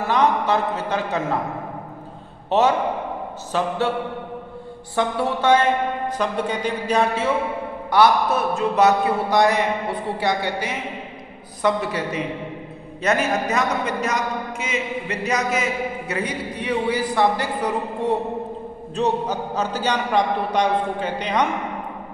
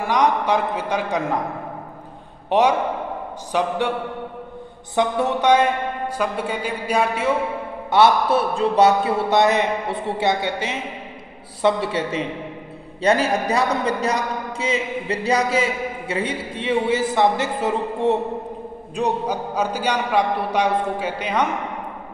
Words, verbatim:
तर्क वितर्क करना। और शब्द, शब्द होता है, शब्द कहते हैं विद्यार्थियों आप तो जो वाक्य होता है उसको क्या कहते हैं, शब्द कहते हैं। यानी अध्यात्म विद्या के विद्या के ग्रहित किए हुए शाब्दिक स्वरूप को जो अर्थ ज्ञान प्राप्त होता है उसको कहते हैं हम